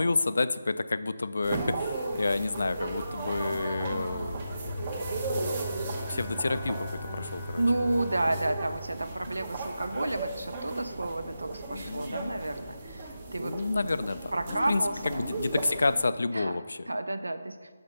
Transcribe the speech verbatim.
мылся, да, типа это как будто бы, я не знаю, как будто бы псевдотерапию какую-то прошел. Ну да, да, да, у тебя там проблемы с алкоголем, что ты вот, наверное, да. В принципе, как бы детоксикация от любого вообще. Да, да, да.